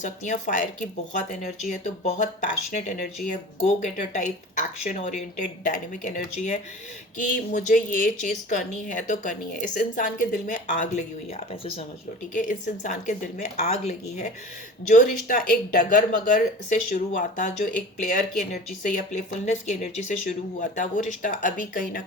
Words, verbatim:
सकती हैं। फायर की बहुत एनर्जी है, तो बहुत पैशनेट एनर्जी है, गो गेटर type, action oriented, dynamic energy है कि मुझे ये चीज़ करनी है तो करनी है। इस इंसान के दिल में आग लगी हुई है, आप ऐसे समझ लो, ठीक है। इस इंसान के दिल में आग लगी है। जो रिश्ता एक डगर मगर से शुरू हुआ था, जो एक प्लेयर की एनर्जी से या प्लेफुलनेस की एनर्जी से शुरू हुआ था, वो रिश्ता अभी कहीं ना